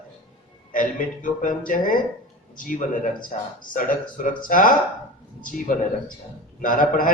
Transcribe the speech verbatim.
Helmet क्यों पहनते हैं? जीवन रक्षा, सड़क सुरक्षा जीवन रक्षा। नारा पढ़ा